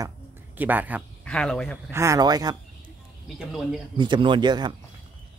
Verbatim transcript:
กี่บาทครับห้าร้อยครับห้าร้อยครับมีจำนวนเยอะมีจำนวนเยอะครับ